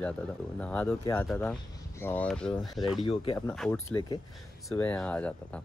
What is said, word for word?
जाता था, तो नहा धो के आता था और रेडी होके अपना ओट्स लेके सुबह यहाँ आ जाता था।